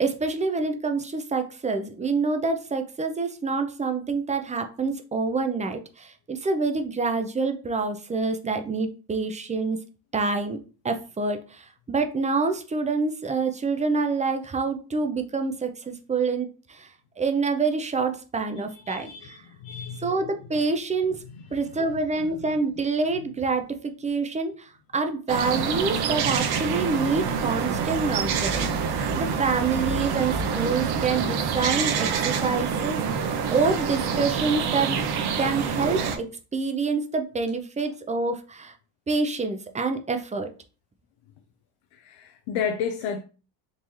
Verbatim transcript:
especially when it comes to success. We know that success is not something that happens overnight. It's a very gradual process that need patience, time, effort. But now students, uh, children are like how to become successful in in a very short span of time. So, the patience, perseverance, and delayed gratification are values that actually need constant nurturing. The families and schools can design exercises or discussions that can help experience the benefits of patience and effort. That is such